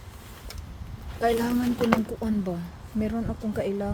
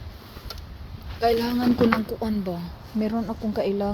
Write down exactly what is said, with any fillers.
Kailangan ko ng kuan ba? Meron akong kailangan.